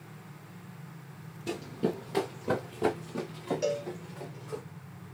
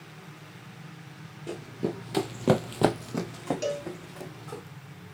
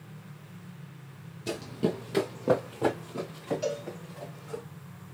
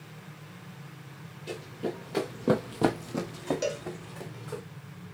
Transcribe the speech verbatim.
(no speech)